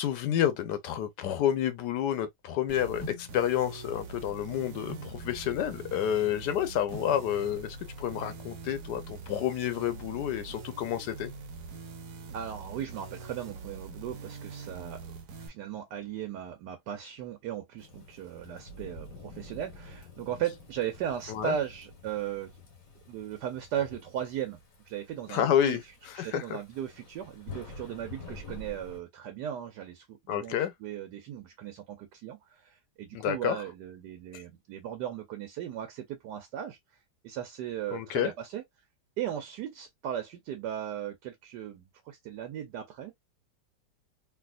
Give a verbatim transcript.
souvenir de notre premier boulot, notre première re expérience, heu, un peu dans le monde, heu, professionnel. Heu, j'aimerais savoir, heu, est-ce que tu pourrais me raconter, toi, ton premier vrai boulot et surtout comment c'était? Alors oui, je me rappelle très bien de mon premier vrai boulot parce que ça, finalement, alliait ma ma passion et en plus donc heu, l'aspect, heu, professionnel. Donc en fait, j'avais fait un Ouais. stage, heu, le le fameux stage de troisième. Je l'avais fait dans un Ah Vidéo oui! Fu je l'avais fait dans un Vidéo Futur, une Vidéo Futur de ma ville que je connais, heu, très bien, hein. J'allais souvent OK. jouer, heu, des films, donc je connaissais en tant que client et du coup, voilà, D'accord. le les les les vendeurs me connaissaient, ils m'ont accepté pour un stage et ça s'est, heu, très bien OK. passé et ensuite, par la suite et bah, quelques je crois que c'était l'année d'après